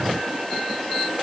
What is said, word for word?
(no speech)